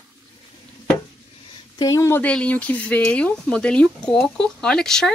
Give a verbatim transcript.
Tem um modelinho que veio, modelinho coco, olha que charmoso.